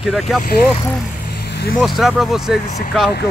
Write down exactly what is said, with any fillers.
Que daqui a pouco e mostrar para vocês esse carro que eu